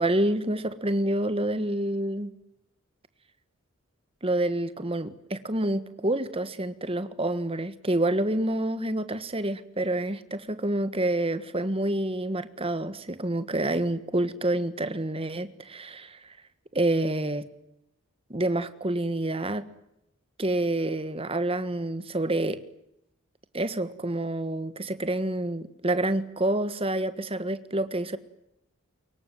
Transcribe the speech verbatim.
Igual me sorprendió lo del, lo del, como, es como un culto así entre los hombres, que igual lo vimos en otras series, pero en esta fue como que fue muy marcado, así como que hay un culto de internet, eh, de masculinidad, que hablan sobre eso, como que se creen la gran cosa y a pesar de lo que hizo